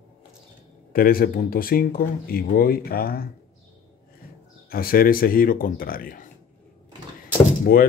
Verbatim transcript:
trece punto cinco y voy a hacer ese giro contrario. Vuelvo